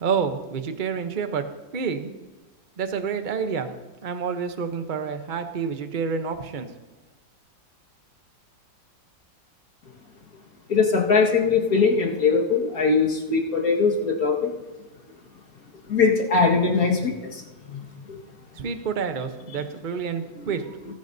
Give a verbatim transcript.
Oh, vegetarian shepherd pig. That's a great idea. I'm always looking for a hearty vegetarian options. It is surprisingly filling and flavorful. I use sweet potatoes for the topping, which added a nice sweetness. Sweet potatoes. That's a brilliant twist.